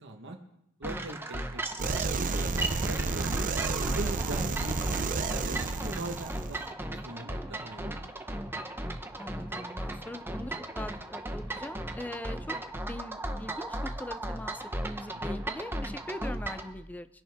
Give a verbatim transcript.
kalmak doğru noktaya Sonra konuda çok daha dikkatli olacağım. Ee, çok ilginç noktalara temas ettiğinizle ilgili. Teşekkür ediyorum verdiğin bilgiler için.